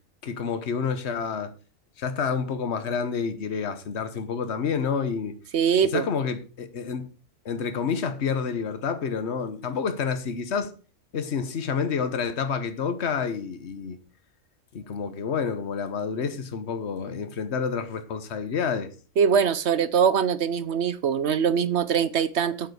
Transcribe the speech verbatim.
que como que uno ya, ya está un poco más grande y quiere asentarse un poco también, ¿no? Y Sí, quizás pues, como que, eh, eh, en- entre comillas, pierde libertad, pero no, tampoco es tan así. Quizás es sencillamente otra etapa que toca y, y, y como que, bueno, como la madurez es un poco enfrentar otras responsabilidades. sí, bueno, sobre todo cuando tenés un hijo. No es lo mismo treinta y tantos